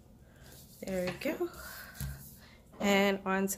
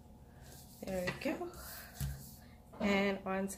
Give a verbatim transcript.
There we go. And on to